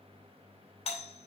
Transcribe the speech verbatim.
(no speech)